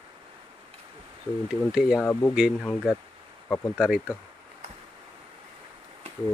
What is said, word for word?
So unti-unti yung abugin hanggat papunta rito.